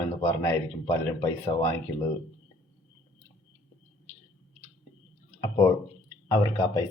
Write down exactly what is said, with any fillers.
എന്ന് പറഞ്ഞായിരിക്കും പലരും പൈസ വാങ്ങിക്കുന്നത്. അപ്പോൾ അവർക്ക് ആ പൈസ